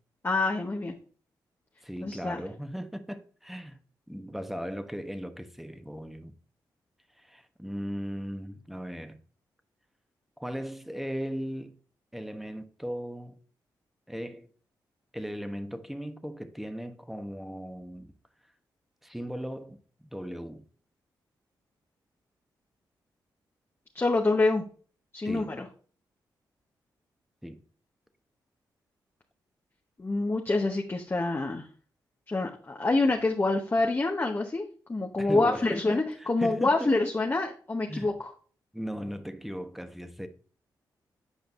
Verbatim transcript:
Ah, muy bien. Sí, Entonces claro. ya. Basado en lo que, en lo que se ve, obvio. Mm, a ver, ¿cuál es el elemento, eh, el elemento químico que tiene como símbolo W? Solo W, sin Sí, número. sí. Muchas así que está. O sea, hay una que es Walfarian, algo así, como, como Waffler Waffle. suena, como Waffler suena, o me equivoco. No, no te equivocas, ya sé.